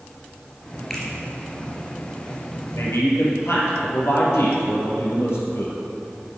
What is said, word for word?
Maybe you can plant a couple of ideas what will be the most good.